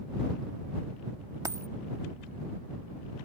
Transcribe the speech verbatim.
(no speech)